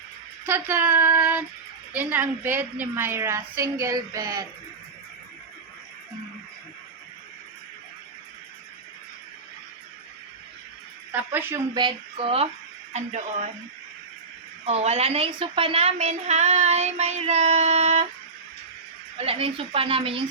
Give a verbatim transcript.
Tadan! Yan ang bed ni Myra. Single bed. Hmm. Tapos yung bed ko, andoon. Oh, wala na yung sopa namin. Hi, Myra! Wala na yung sopa namin. Yung